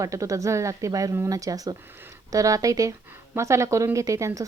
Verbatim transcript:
वाटत होतं, झळ लागते बाहेरून उन्हाची असं. तर आता इथे मसाला करून घेते. त्यांचं